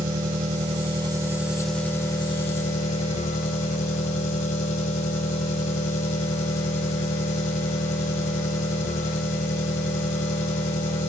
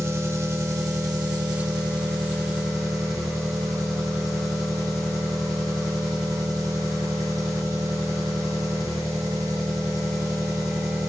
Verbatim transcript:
(no speech)